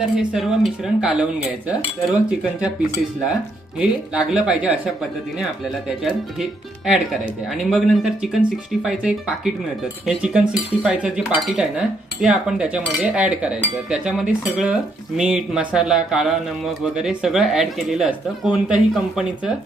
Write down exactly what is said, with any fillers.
तर हे सर्व मिश्रण कालवून घ्यायचं. सर्व चिकनच्या पीसेसला हे लागलं पाहिजे अशा पद्धतीने आपल्याला त्याच्यात हे ऍड करायचंय. आणि मग नंतर चिकन सिक्स्टी फायचं एक पाकिट मिळतं. हे चिकन सिक्स्टी फायचं जे पाकिट आहे ना ते आपण त्याच्यामध्ये ऍड करायचं. त्याच्यामध्ये सगळं मीठ, मसाला, काळा नमक वगैरे सगळं ऍड केलेलं असतं. कोणत्याही कंपनीचं